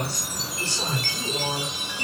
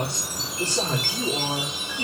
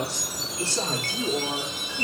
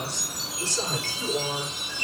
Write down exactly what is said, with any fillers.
Besides, you are